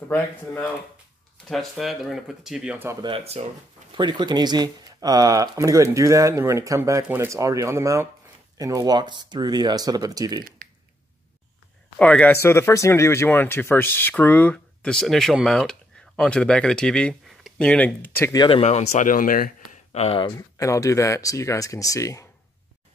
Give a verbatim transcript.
the bracket to the mount, attach that, then we're going to put the T V on top of that. So pretty quick and easy. Uh, I'm going to go ahead and do that, and then we're going to come back when it's already on the mount, and we'll walk through the uh, setup of the T V. Alright guys, so the first thing you're going to do is you want to first screw this initial mount onto the back of the T V. Then you're going to take the other mount and slide it on there, um, and I'll do that so you guys can see.